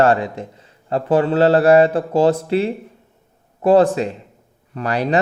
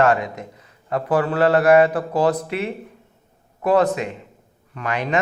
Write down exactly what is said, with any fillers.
आ रहे थे। अब फॉर्मूला लगाया तो cos T cos A minus